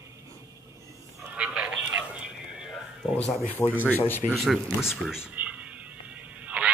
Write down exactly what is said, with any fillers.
What was that before you started speaking? There's like whispers.